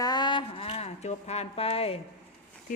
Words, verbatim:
อ่าจบผ่านไป